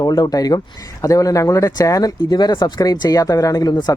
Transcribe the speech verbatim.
Sold out ആയിരിക്കും. അതേപോലെ ഞങ്ങളുടെ ചാനൽ ഇതുവരെ സബ്സ്ക്രൈബ് ചെയ്യാത്തവരാണെങ്കിൽ ഒന്ന്